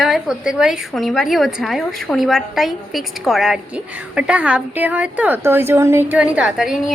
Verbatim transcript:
হয় প্রত্যেকবারই শনিবারই ও যায়, ও শনিবারটাই ফিক্সড করা আর কি, ওটা হাফ ডে হয় তো তো ওই জন্য একটুখানি তাড়াতাড়ি নিয়ে